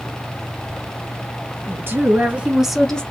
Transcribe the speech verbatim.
Do everything was so dis